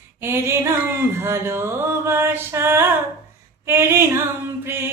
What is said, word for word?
এর নাম ভালোবাসা, এর নাম প্রেম।